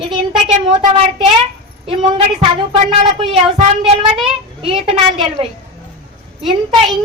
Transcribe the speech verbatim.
ఇది ఇంతకే మూత పడితే ఈ ముంగడి చదువుకున్న వాళ్ళకు వ్యవసాయం తెలియదు, ఈతనాలు తెలియదు. ఇంత